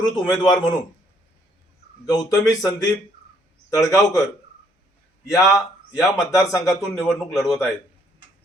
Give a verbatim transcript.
उमेदवार म्हणून गौतमी संदीप तळगावकर या या मतदारसंघातून निवडणूक लढवत आहेत।